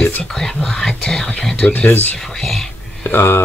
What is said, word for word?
في كولابوراتور with his uh